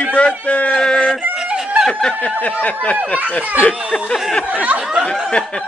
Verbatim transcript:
Happy birthday!